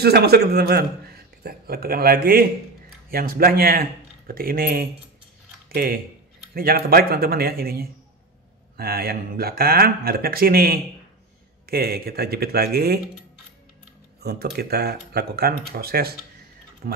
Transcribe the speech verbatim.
susah masuk teman-teman. Kita lakukan lagi yang sebelahnya seperti ini. Oke, ini jangan terbalik teman-teman ya ininya. Nah, yang belakang ngadepnya ke sini. Oke, kita jepit lagi untuk kita lakukan proses